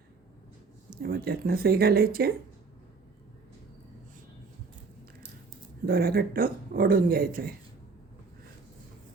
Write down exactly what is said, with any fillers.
त्यात सोय घालायचे, दोरा घट्ट ओढून घ्यायचा आहे.